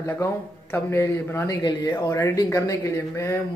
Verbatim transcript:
लगाऊं थंबनेल ये बनाने के लिए और एडिटिंग करने के लिए मैं